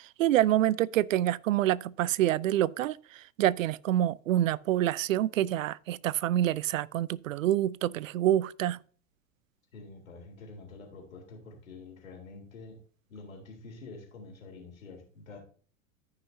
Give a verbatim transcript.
Y ya al momento de que tengas como la capacidad del local, ya tienes como una población que ya está familiarizada con tu producto, que les gusta. Sí, me parece interesante la propuesta porque realmente lo más difícil es comenzar a iniciar, dar